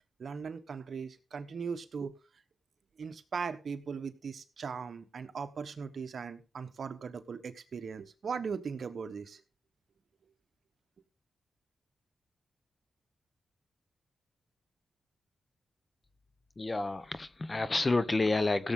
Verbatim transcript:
London countries continues to inspire people with this charm and opportunities and unforgettable experience. What do you think about this? Yeah, absolutely. I'll agree.